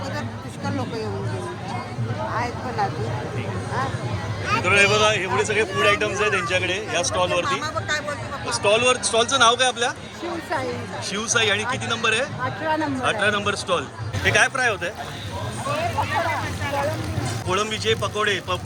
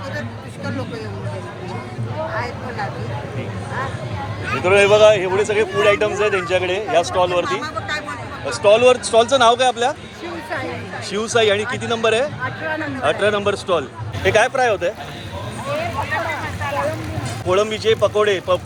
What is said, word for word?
पुष्कळ लोक येऊन आहेत पण आधी. मित्रांनो हे बघा एवढे सगळे फूड आयटम्स आहेत त्यांच्याकडे या स्टॉलवरती. स्टॉलवर स्टॉलचं नाव काय आपल्या? शिवसाई. शिवसाई. आणि किती नंबर आहे? अठरा नंबर स्टॉल. हे काय फ्राय होत आहे? कोळंबीचे पकोडे.